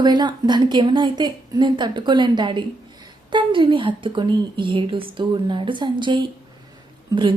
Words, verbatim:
ఒకవేళ దానికి ఏమైనా అయితే నేను తట్టుకోలేను డాడీ, తండ్రిని హత్తుకొని ఏడుస్తూ ఉన్నాడు సంజయ్.